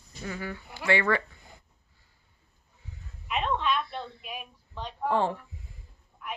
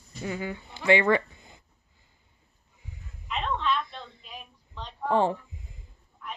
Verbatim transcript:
Mm-hmm. Favorite? I don't have those games, but um, oh.